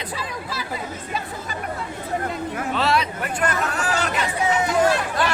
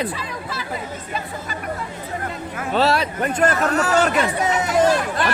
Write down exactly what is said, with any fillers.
Saya ungkapin, yang suka nonton itu sebenarnya. Oh, bang Joy akan mengeluarkan.